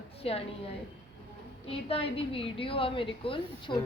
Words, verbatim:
ਸਿਆਣੀ ਆ ਇਹ ਤਾਂ ਇਹਦੀ ਵੀਡੀਓ ਆ ਮੇਰੇ ਕੋਲ।